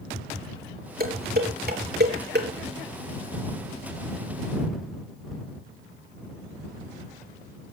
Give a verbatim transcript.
(no speech)